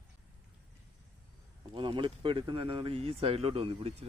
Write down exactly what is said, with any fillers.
അപ്പോൾ നമ്മളിപ്പോൾ എടുക്കുന്നതെന്നു പറഞ്ഞാൽ ഈ സൈഡിലോട്ട് വന്നു പിടിച്ച്